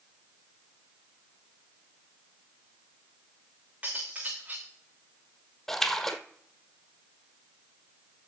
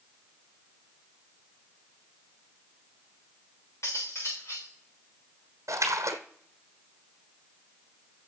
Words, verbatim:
(no speech)